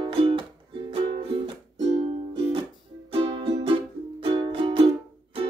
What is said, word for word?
(no speech)